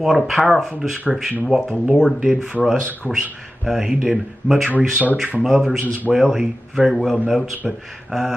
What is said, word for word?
What a powerful description of what the Lord did for us. Of course, uh, he did much research from others as well. He very well notes, but uh,